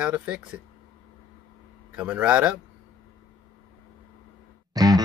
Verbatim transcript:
how to fix it. Coming right up.